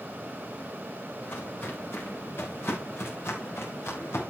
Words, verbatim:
(no speech)